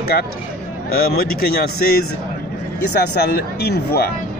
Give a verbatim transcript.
quatre, euh, Modiké Niang seize, Issa Sall une voix.